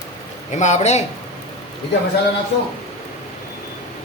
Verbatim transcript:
એમાં આપણે બીજા મસાલા નાખશું.